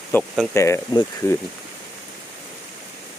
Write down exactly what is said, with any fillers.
ตกตั้งแต่เมื่อคืน